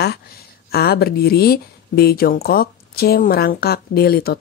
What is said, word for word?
A. Berdiri, B. Jongkok, C. Merangkak, D. Litoto.